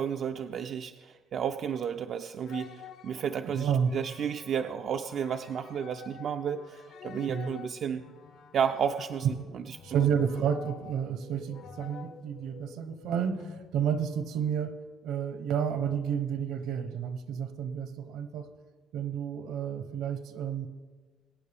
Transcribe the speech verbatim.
sollte, welche ich, ja, aufgeben sollte, weil's irgendwie mir fällt aktuell sehr sch Ja. sehr schwierig, wieder auch auszuwählen, was ich machen will, was ich nicht machen will. Da bin ich aktuell 'n bisschen, ja, aufgeschmissen und ich Ich bin hatte ja gefragt, ob, äh, es welche Sachen, die dir besser gefallen. Da meintest du zu mir: „Äh, ja, aber die geben weniger Geld.“ Dann habe ich gesagt: „Dann wär's doch einfach, wenn du, äh, vielleicht, ähm“